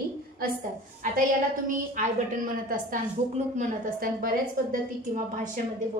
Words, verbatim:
असतात। आता याला तुम्ही आय बटन म्हणत असताना, हुक लूप म्हणत असताना, बऱ्याच पद्धती किंवा भाषेमध्ये